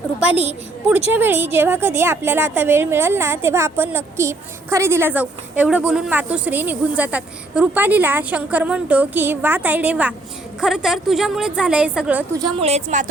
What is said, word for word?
रुपाली, पुढच्या वेळी जेव्हा कधी आपल्याला आता वेळ मिळेल ना तेव्हा आपण नक्की खरेदीला जाऊ, एवढं बोलून मातोश्री निघून जातात. रुपालीला शंकर म्हणतो की वा तायडे वा, खरं तर तुझ्यामुळेच झालं हे सगळं, तुझ्यामुळेच मातो